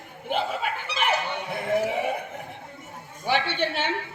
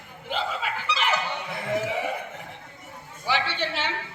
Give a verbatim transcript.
What is your name?